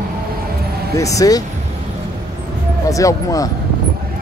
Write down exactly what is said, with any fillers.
descer, fazer alguma